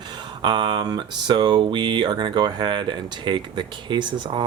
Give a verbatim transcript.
Um, so we are going to go ahead and take the cases off.